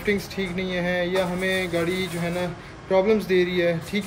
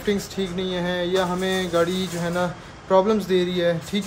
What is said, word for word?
Fittings ठीक नहीं है या हमें गाड़ी जो है ना प्रॉब्लम्स दे रही है, ठीक है।